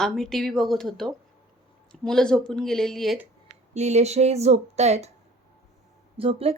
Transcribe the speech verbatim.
आम्ही T V बघत होतो. मुलं झोपून गेलेली आहेत. लिलेशही झोपत आहेत. झोपले